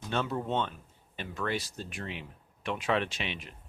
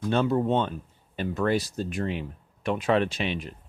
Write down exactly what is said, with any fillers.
Number one, embrace the dream. Don't try to change it.